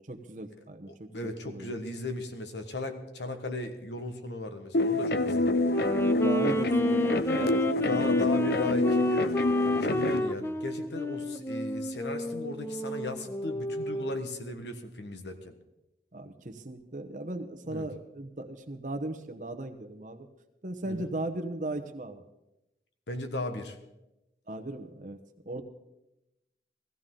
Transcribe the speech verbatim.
Çok güzel. Aynen, çok güzel Evet çok filmdi. güzeldi. İzlemiştim mesela. Çanak, Çanakkale yolun sonu vardı mesela. Onu da çok izledim. Daha bir, Daha, daha bir daha iki. Evet. Çok iyiydi ya. Gerçekten o e, senaristin oradaki sana yansıttığı bütün duyguları hissedebiliyorsun film izlerken. Abi kesinlikle. Ya ben sana Evet. da- şimdi dağ demişken dağdan gidelim abi. Sen Hı hı. sence dağ bir mi dağ iki mi abi? Bence daha bir. Dağ bir mi? Evet. Orada